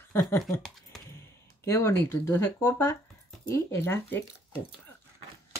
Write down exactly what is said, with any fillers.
Qué bonito. Entonces copa y el as de copa.